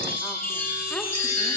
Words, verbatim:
Okay. Actually,